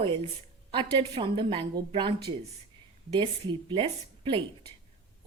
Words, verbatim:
Oils uttered from the mango branches, their sleepless plaint.